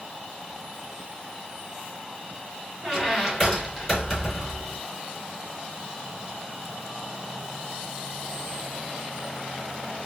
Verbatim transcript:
(no speech)